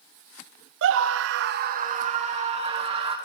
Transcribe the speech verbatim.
(no speech)